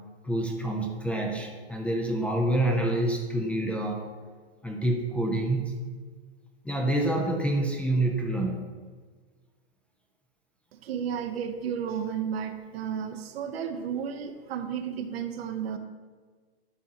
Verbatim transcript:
tools from scratch, and there is a malware analyst to need a, a deep coding. Yeah, these are the things you need to learn. Okay, I get you, Rohan, but uh, so the rule completely depends on the